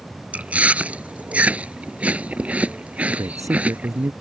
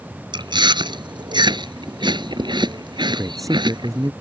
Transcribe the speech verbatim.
Great secret, isn't it?